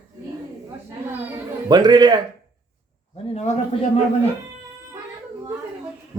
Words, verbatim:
ಬನ್ರಿ ಇಲ್ಲಿ ಬನ್ನಿ ನವಗ್ರಹ ಪೂಜೆ ಮಾಡಿ ಬನ್ನಿ